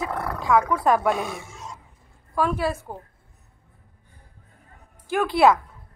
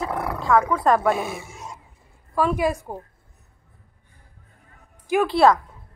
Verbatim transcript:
ठाकुर साहब बने हैं। कौन किया इसको? क्यों किया?